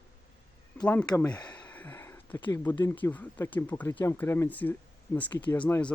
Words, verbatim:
планками таких будинків, таким покриттям в Кременці, наскільки я знаю,